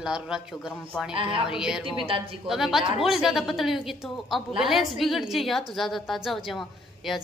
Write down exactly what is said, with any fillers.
लार रखो गर्म पानी पे और ये तो मैं पाछ बहुत ज्यादा पतली होगी तो अब बैलेंस बिगड़ जाए या तो ज्यादा ताजा हो जावा